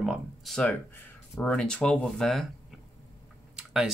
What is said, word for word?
Come on. So we're running twelve of there.